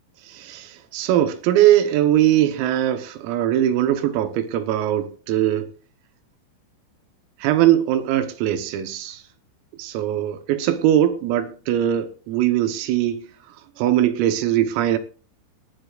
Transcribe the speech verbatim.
So, today uh, we have a really wonderful topic about uh, heaven on earth places. So, it's a quote, but uh, we will see how many places we find